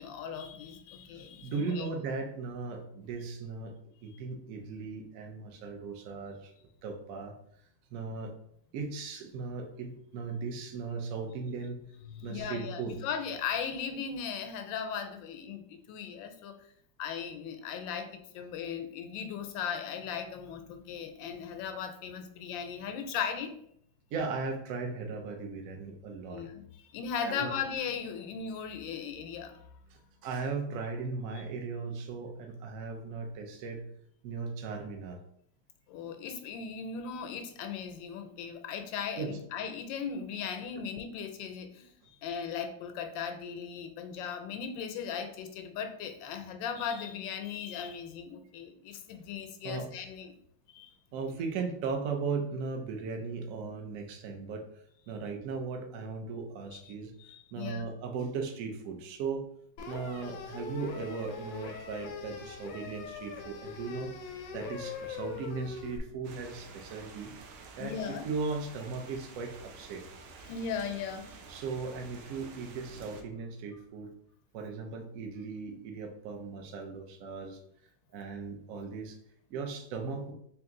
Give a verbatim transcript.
all of these. Okay, so Do you know like, that uh, this uh, eating idli and masala dosa, utappa, uh, it's uh, it uh, this uh, South Indian uh, yeah, street yeah. food. Because I lived in uh, Hyderabad in two years, so I I like it. So, uh, idli dosa, I like the most. Okay, and Hyderabad famous biryani. Have you tried it? Yeah, I have tried Hyderabadi biryani a lot, Yeah. In and Hyderabad, yeah, you, in your uh, area. I have tried in my area also, and I have not tasted near Charminar. Oh, it's you know it's amazing. Okay, I try Yes. I eaten biryani in many places, uh, like Kolkata, Delhi, Punjab. Many places I tasted, but uh, Hyderabad the biryani is amazing. Okay, it's delicious Uh, and uh, we can talk about uh, biryani or next time, but uh, right now, what I want to ask is yeah. uh, about the street food. So, uh, have you ever uh, tried that the South Indian street food? And do you know that is South Indian street food has specialty that if Yeah, your stomach is quite upset, yeah, yeah, so, and if you eat this South Indian street food, for example, idli, idiyappam, masala dosas, and all this, your stomach